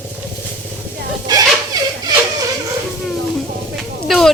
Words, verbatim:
ดู